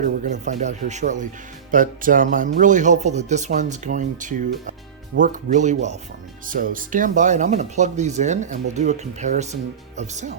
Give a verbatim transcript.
We're going to find out here shortly, but um, I'm really hopeful that this one's going to work really well for me. So stand by and I'm going to plug these in and we'll do a comparison of sound.